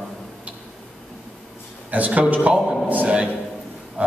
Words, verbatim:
As Coach Coleman would say,